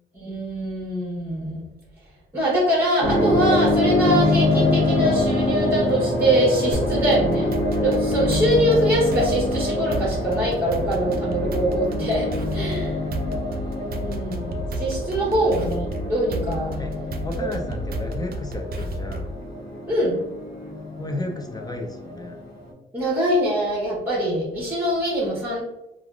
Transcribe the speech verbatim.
うーん。まあだから、あとはそれが平均的な収入だとして支出だよね。その収入を増やすか支出絞るかしかないから、お金を貯める方法って。うん、支出の方をね、どうにか。若林さんって今 エフエックス やってるじゃん。うん。もう エフエックス 長いですよね。長いね、やっぱり石の上にもさん